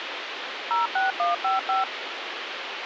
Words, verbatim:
(no speech)